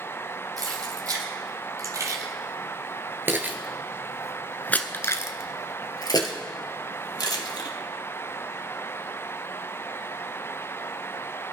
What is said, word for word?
(no speech)